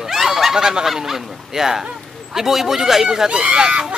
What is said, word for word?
Makan, makan, minum, minum. Ya. Ibu, ibu juga, ibu satu.